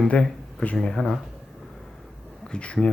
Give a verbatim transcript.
근데 그 중에 하나 그 중에